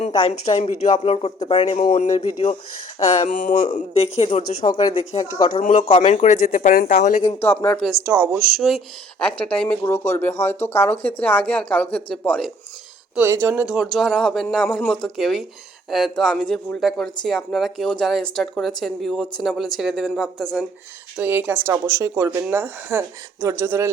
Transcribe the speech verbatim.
Time to time video upload করতে পারেন এবং অন্যের ভিডিও দেখে ধৈর্য সহকারে দেখে একটা গঠনমূলক কমেন্ট করে যেতে পারেন, তাহলে কিন্তু আপনার পেজটা অবশ্যই একটা টাইমে গ্রো করবে, হয়তো কারো ক্ষেত্রে আগে আর কারো ক্ষেত্রে পরে। তো এই জন্য ধৈর্য হারা হবেন না আমার মতো কেউই। তো আমি যে ভুলটা করছি, আপনারা কেউ যারা স্টার্ট করেছেন ভিউ হচ্ছে না বলে ছেড়ে দেবেন ভাবতেছেন, তো এই কাজটা অবশ্যই করবেন না, ধৈর্য ধরে